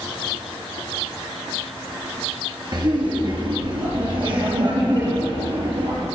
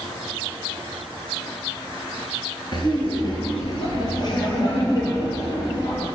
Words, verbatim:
(no speech)